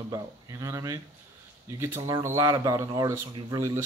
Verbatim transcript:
about. You know what I mean? You get to learn a lot about an artist when you really listen.